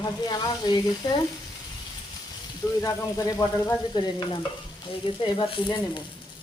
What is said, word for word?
ভাজি আমার হয়ে গেছে, দুই রকম করে পটল ভাজি করে নিলাম, হয়ে গেছে, এবার তুলে নেব।